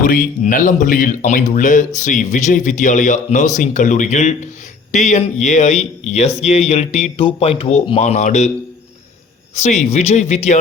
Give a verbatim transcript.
புரி நல்லம்பள்ளியில் அமைந்துள்ள ஸ்ரீ விஜய் வித்யாலயா நர்சிங் கல்லூரியில் T N A I S A L D two point ஓ மாநாடு. ஸ்ரீ விஜய் வித்யாலயா